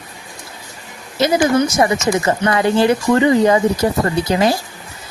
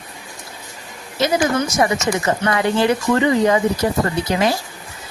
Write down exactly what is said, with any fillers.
എന്നിട്ടിതൊന്ന് ചതച്ചെടുക്കുക. നാരങ്ങയുടെ കുരു വീഴാതിരിക്കാൻ ശ്രദ്ധിക്കണേ.